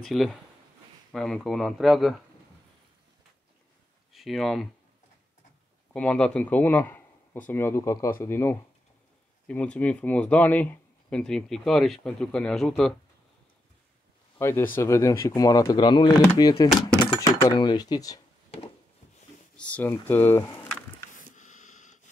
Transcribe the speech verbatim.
Mai am încă una întreagă. Și eu am comandat încă una. O să mi-o aduc acasă din nou. Îi mulțumim frumos Danei pentru implicare și pentru că ne ajută. Haideți să vedem și cum arată granulele, prieteni. Pentru cei care nu le știți, sunt uh,